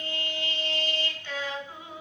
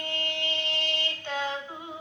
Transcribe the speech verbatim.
(no speech)